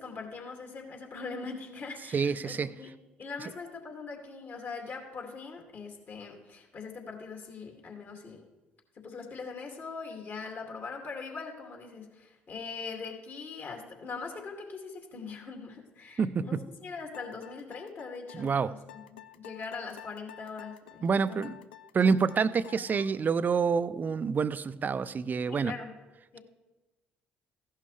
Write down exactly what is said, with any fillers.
compartíamos ese, esa problemática. Sí, sí, sí. Y lo mismo sí. está pasando aquí, o sea, ya por fin, este, pues este partido sí, al menos sí, se puso las pilas en eso y ya lo aprobaron, pero igual, como dices, eh, de aquí hasta, nada más que creo que aquí sí se extendieron más, no sé si era hasta el dos mil treinta, de hecho. Wow. O sea, llegar a las cuarenta horas. Bueno, pero, pero lo importante es que se logró un buen resultado, así que bueno. Claro.